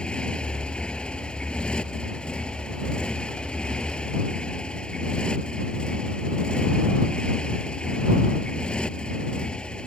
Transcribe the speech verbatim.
(no speech)